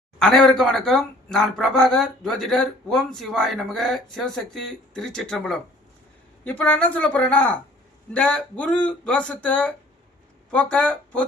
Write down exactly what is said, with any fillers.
அனைவருக்கும் வணக்கம். நான் பிரபாகர், ஜோதிடர். ஓம் சிவாய நமக. சிவசக்தி, திருச்சிற்றம்பலம். இப்போ நான் என்ன சொல்ல போகிறேன்னா, இந்த குரு தோஷத்தை போக்க